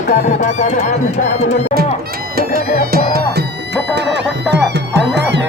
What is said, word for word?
Bukan bakal habis habis Allah